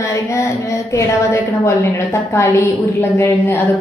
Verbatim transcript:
നാരങ്ങ കേടാവാതെ വെക്കണ പോലെ തന്നെയാണ് തക്കാളി, ഉരുളൻകിഴങ്ങ്, അതൊക്കെ